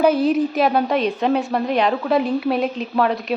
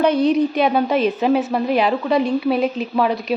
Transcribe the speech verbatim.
ಈ ರೀತಿಯಾದಂಥ S M S ಬಂದರೆ ಯಾರು ಕೂಡ ಲಿಂಕ್ ಮೇಲೆ ಕ್ಲಿಕ್ ಮಾಡೋದಕ್ಕೆ